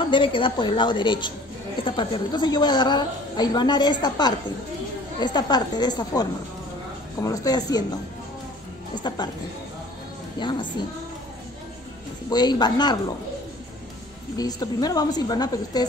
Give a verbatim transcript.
debe quedar por el lado derecho, esta parte de arriba. Entonces yo voy a agarrar a hilvanar esta parte, esta parte de esta forma, como lo estoy haciendo, esta parte, ya, así. Así voy a hilvanarlo. Listo, primero vamos a hilvanar para que ustedes